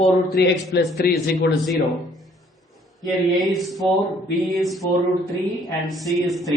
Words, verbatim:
four root three x plus three is equal to zero. Here A is four, B is four root three and C is three.